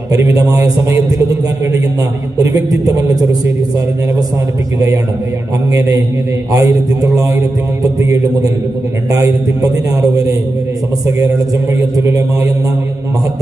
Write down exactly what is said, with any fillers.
പരിമിതമായ സമയത്തിൽ ഒതുക്കാൻ കഴിയുന്ന ഒരു വ്യക്തിത്വമല്ല ചെറുശ്ശേരി ഉസ്താദ്. ഞാൻ അവസാനിപ്പിക്കുകയാണ്. അങ്ങനെ ആയിരത്തി തൊള്ളായിരത്തി മുപ്പത്തി ഏഴ് മുതൽ രണ്ടായിരത്തി പതിനാറ് വരെ സമസ്ത കേരള ജംഇയ്യത്തുൽ ഉലമ എന്ന മഹത്തായ